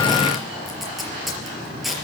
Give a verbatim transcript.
(no speech)